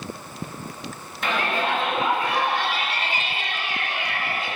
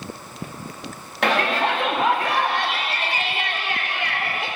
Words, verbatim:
(no speech)